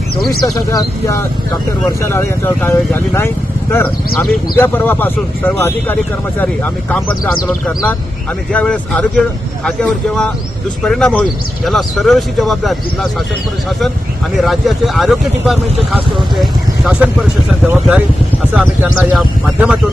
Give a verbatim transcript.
चोवीस तासाच्या या डॉक्टर वर्षा लाळे यांच्यावर कारवाई झाली नाही तर आम्ही उद्या परवापासून सर्व अधिकारी कर्मचारी आम्ही काम बंद आंदोलन करणार आणि ज्यावेळेस आरोग्य खात्यावर जेव्हा दुष्परिणाम होईल त्याला सर्वस्वी जबाबदार जिल्हा शासन प्रशासन आणि राज्याचे आरोग्य डिपार्टमेंटचे खास करून ते शासन प्रशासन जबाबदारी असं आम्ही त्यांना या माध्यमातून